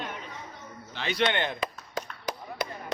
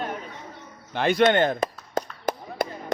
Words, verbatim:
Nice one यार।